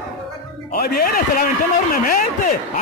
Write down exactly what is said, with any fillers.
Ahí viene, se la aventó enormemente.